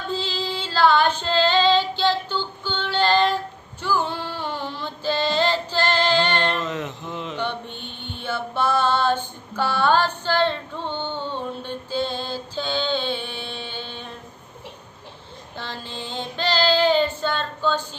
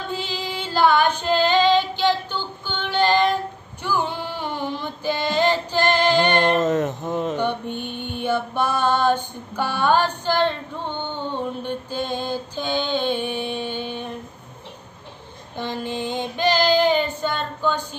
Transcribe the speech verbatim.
भी लाशे के टुकड़े चूमते थे, कभी अब्बास का सर ढूंढते थे। तने बेसर को